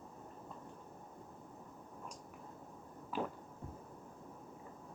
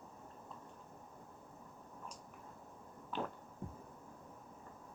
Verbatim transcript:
(no speech)